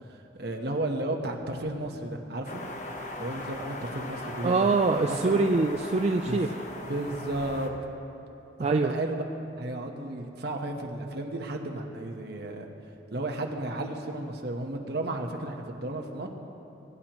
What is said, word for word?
آه، اللي هو اللي هو بتاع الترفيه المصري ده، عارفه؟ اللي هو نظام عامل الترفيه المصري الجديد ده. اه السوري السوري الشيخ. بز- بالظبط. فهم ايوه. قالوا بقى هيقعدوا يدفعوا فاهم في الافلام دي لحد ما ي- اللي هو لحد ما يعلوا السينما المصريه. وهم الدراما على فكره، احنا في الدراما في مصر